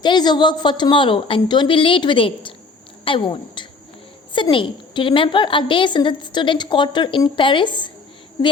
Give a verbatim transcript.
There is a work for tomorrow and don't be late with it. I won't. Sydney, do you remember our days in the student quarter in Paris?